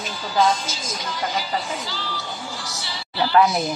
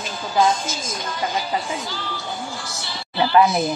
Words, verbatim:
Ko dati, tagal-tagal, hindi kami. Na paano yun?